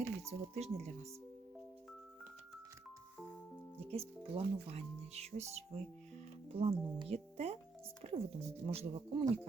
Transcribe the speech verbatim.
енергії цього тижня для вас. Якесь планування, щось ви плануєте з приводу, можливо, комунікації.